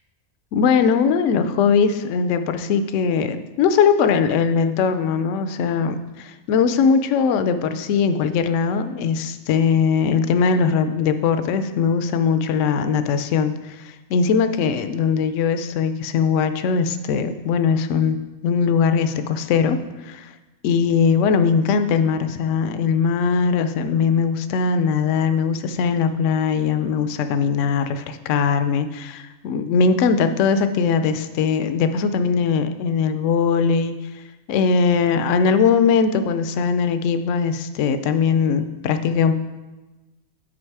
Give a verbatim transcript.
Bueno, uno de los hobbies eh, de por sí que, no solo por el, el entorno, ¿no? O sea, me gusta mucho de por sí en cualquier lado, este, el tema de los ra- deportes, me gusta mucho la natación. Encima que donde yo estoy, que es en Huacho, este, bueno, es un, un lugar este, costero. Y bueno, me encanta el mar, o sea, el mar, o sea, me, me gusta nadar, me gusta estar en la playa, me gusta caminar, refrescarme. Me encanta toda esa actividad, este, de paso también en el, en el vóley. Eh, en algún momento cuando estaba en Arequipa, este, también practiqué un